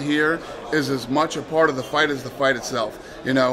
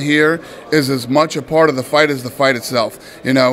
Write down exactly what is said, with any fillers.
here is as much a part of the fight as the fight itself. You know,